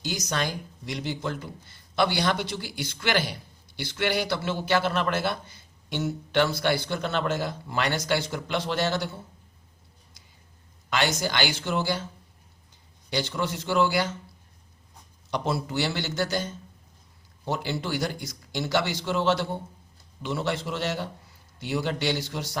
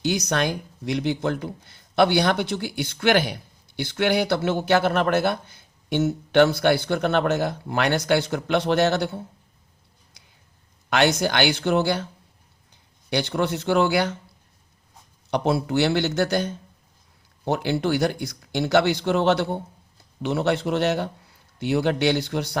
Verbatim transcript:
E sign will be equal to, अब यहाँ पे चूंकि स्क्वायर है स्क्वायर है तो अपने को क्या करना पड़ेगा, इन टर्म्स का स्क्वायर करना पड़ेगा, माइनस का स्क्वायर प्लस हो जाएगा, देखो आई से आई स्क्वायर हो गया, एच क्रॉस स्क्वायर हो गया, अपॉन टू एम भी लिख देते हैं, और इनटू इधर इस, इनका भी स्क्वायर होगा, देखो दोनों का स्क्वायर हो जाएगा, तो ये हो गया डेल स्क्वायर